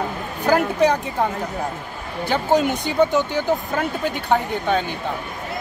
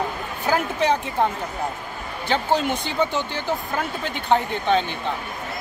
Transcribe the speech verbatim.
Front पे आके काम करता है। जब कोई मुसीबत होती है तो फ्रंट पे दिखाई देता है नेता।